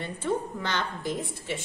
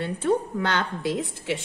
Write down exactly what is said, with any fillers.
into map based question.